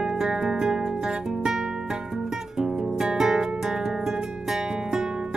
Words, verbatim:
(no speech)